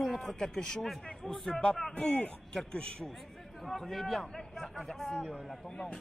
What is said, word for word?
contre quelque chose, on se bat pour quelque chose. Comprenez bien, ça a inversé euh, la tendance.